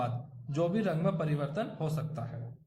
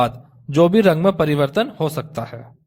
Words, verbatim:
जो भी रंग में परिवर्तन हो सकता है।